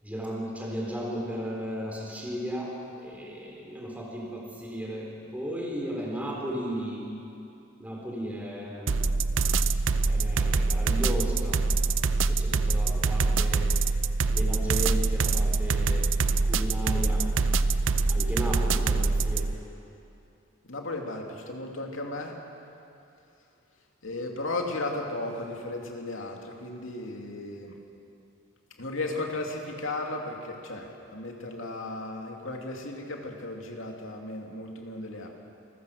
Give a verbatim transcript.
girando, cioè viaggiando per la Sicilia, e mi hanno fatto impazzire. Poi, vabbè, Napoli, Napoli è, è meravigliosa, c'è tutta la parte della gente, la parte culinaria, anche Napoli. Napoli è bella, è piaciuta molto anche a me, eh, però ho girata poco a differenza delle altre, quindi non riesco a classificarla, perché, cioè a metterla in quella classifica, perché l'ho girata meno, molto meno delle altre.